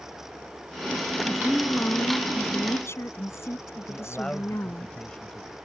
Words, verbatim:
Leave him alone and the nature and scent of the It allows the visible known. interpretation to